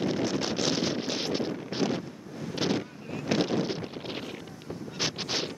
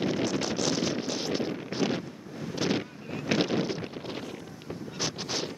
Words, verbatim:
(no speech)